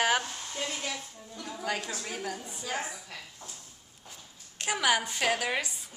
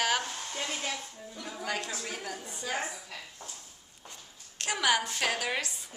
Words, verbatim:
Like a ribbons. Yes. Okay. Come on, feathers.